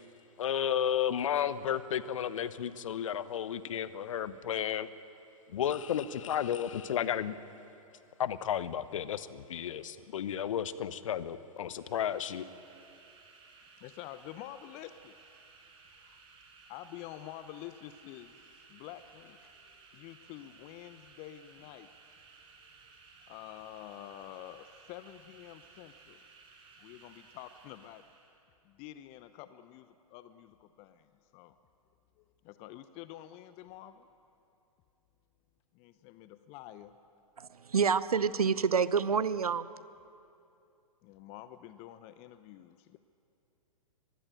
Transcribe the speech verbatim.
Uh, mom's birthday coming up next week, so we got a whole weekend for her planned. Was coming to Chicago up until I got to. I'm gonna call you about that. That's some B S. But yeah, I was coming to Chicago on a surprise shit. It sounds good. Marvelicious. I'll be on Marvelicious's Black YouTube Wednesday night, uh, seven p.m. Central. We're gonna be talking about Diddy and a couple of music, other musical things. So that's gonna. Are we still doing Wednesday, Marvel? You ain't sent me the flyer. Yeah, I'll send it to you today. Good morning, y'all. Yeah, Marva been doing her interviews. She